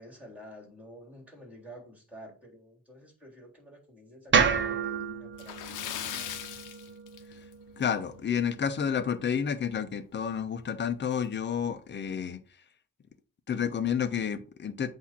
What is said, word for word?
ensaladas, no, nunca me llega a gustar, pero entonces prefiero que me recomiendes alguna proteína para comer. Claro, y en el caso de la proteína, que es la que todos nos gusta tanto, yo eh, te recomiendo que